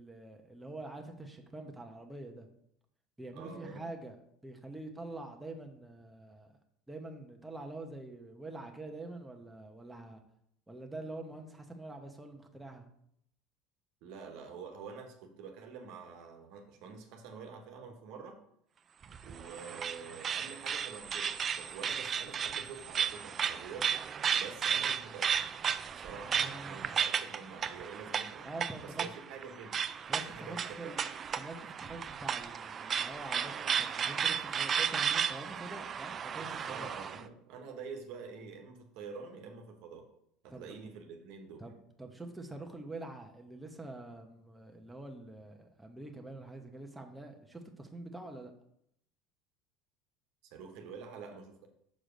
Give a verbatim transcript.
اللي هو عارف انت الشكمان بتاع العربيه ده، بيعملوا فيه اه حاجه بيخليه يطلع دايما آه، دايما يطلع اللي هو زي ولعه كده دايما، ولا ولا ولا ده اللي هو المهندس حسن ولع بس هو اللي مخترعها؟ لا لا، هو هو انا كنت بكلم مع باشمهندس حسن ويلعب فعلا في مره، وقال لي حاجه شبه كده، وانا بساله حد يفتح على فكره هو يفتح، بس انا مش متاكد بصراحه، يعني انا مش متاكد هم بيقولوا فين، اه انت ما بس هو في حاجه كده. ممكن انا مش تخش في ال- فاكرها. ممكن تخش بتاع ال- اللي هو عربية الكمبيوتر الكمبيوتر هناك تمام كده، اه تخش اه الصراحة. انا انا دايس بقى ايه، يا اما في الطيران يا اما في الفضاء، طب هتلاقيني في الاثنين دول. طب طب شفت صاروخ الولعة اللي لسه اللي هو ال- أمريكا باين ولا حاجة زي كده لسه عاملاه؟ شفت التصميم بتاعه ولا لأ؟ صاروخ الولعه لا ما شفتها.